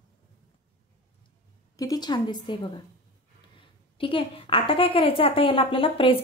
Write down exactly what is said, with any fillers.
किती छान दिसते बघा. ठीक आहे, आता काय करायचं, आता याला आपल्याला प्रेस